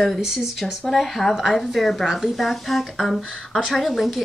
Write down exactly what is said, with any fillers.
So this is just what I have. I have a Vera Bradley backpack. Um, I'll try to link it